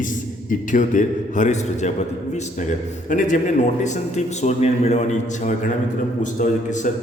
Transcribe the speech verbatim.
ઇઠ્યોતેર હરેશ પ્રજાપતિ વિસનગર. અને જેમને નોટેશનથી સોળ જ્ઞાન મેળવવાની ઈચ્છા હોય, ઘણા મિત્રો પૂછતા હોય કે સર